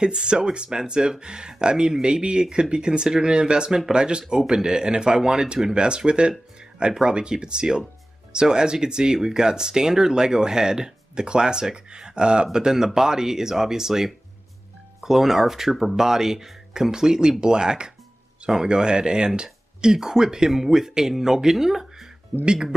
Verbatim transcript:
It's so expensive. I mean, maybe it could be considered an investment, but I just opened it, and if I wanted to invest with it, I'd probably keep it sealed. So as you can see, we've got standard Lego head, the classic, uh, but then the body is obviously Clone A R F Trooper body, completely black. So why don't we go ahead and equip him with a noggin? Big